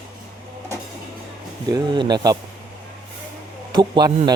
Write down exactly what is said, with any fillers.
เด้อนะครับทุกวันนะ